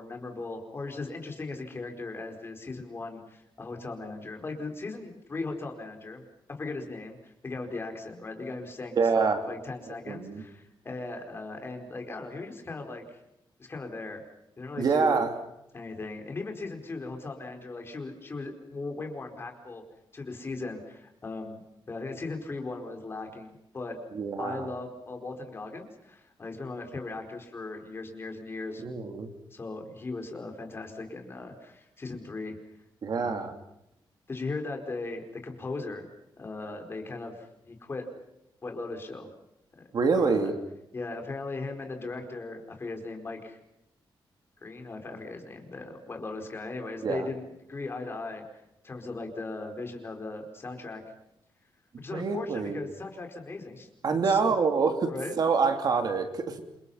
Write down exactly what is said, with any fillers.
memorable or just as interesting as a character as the season one uh, hotel manager. Like the season three hotel manager, I forget his name, the guy with the accent, right? The guy who sang the yeah. song for like ten seconds. Mm-hmm. and, uh, and like, I don't know, he was just kind of like, just kind of there. He didn't really yeah. do anything. And even season two, the hotel manager, like she was, she was way more impactful to the season. Um, but I think the season three one was lacking. But yeah. I love uh, Walton Goggins. Uh, he's been one of my favorite actors for years and years and years. Mm. So he was uh, fantastic in uh, season three. Yeah. Did you hear that they, the composer, uh, they kind of, he quit White Lotus show. Really? Yeah, apparently him and the director, I forget his name, Mike Green, I forget his name, the White Lotus guy. Anyways, yeah. they didn't agree eye to eye in terms of like the vision of the soundtrack. Which is really? Unfortunate because the soundtrack's amazing. I know, right? It's so iconic.